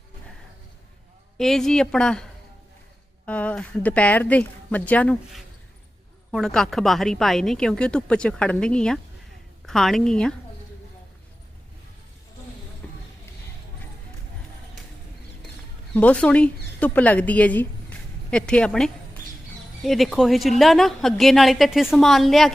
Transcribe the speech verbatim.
ਇਹ ਜੀ ਆਪਣਾ ਦੁਪਹਿਰ ਦੇ ਮੱਝਾਂ ਨੂੰ ਹੁਣ ਕੱਖ ਬਾਹਰ ਹੀ ਪਾਏ ਨੇ ਕਿਉਂਕਿ ਉਹ ਧੁੱਪ 'ਚ ਖੜਨਗੀਆਂ ਖਾਣਗੀਆਂ। ਬਹੁਤ ਸੋਹਣੀ ਧੁੱਪ ਲੱਗਦੀ ਹੈ ਜੀ ਇੱਥੇ ਆਪਣੇ। ਇਹ ਦੇਖੋ ਇਹ ਚੁੱਲ੍ਹਾ ਨਾ ਅੱਗੇ ਨਾਲੇ ਤਾਂ ਇੱਥੇ ਸਮਾਨ ਲਿਆ